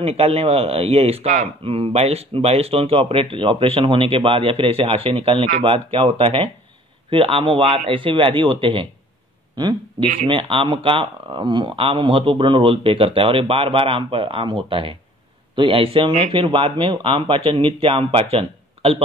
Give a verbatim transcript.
निकालने ये इसका बाइल बाइल स्टोन के ऑपरेट ऑपरेशन होने के बाद या फिर ऐसे आशय निकालने के बाद क्या होता है, फिर आमवात ऐसे व्याधि होते हैं जिसमें आम का आम महत्वपूर्ण रोल प्ले करता है और ये बार बार आम आम होता है। तो ऐसे में फिर बाद में आम पाचन, नित्य आम पाचन,